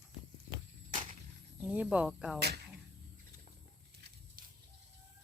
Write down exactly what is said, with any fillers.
นี่บ่อเก่า